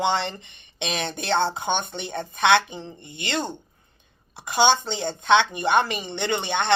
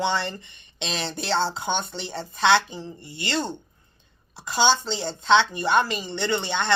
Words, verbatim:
one, and they are constantly attacking you. Constantly attacking you. I mean, literally, I have